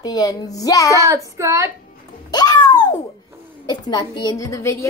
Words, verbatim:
The end. Yeah. Subscribe. Ew! It's not the end of the video.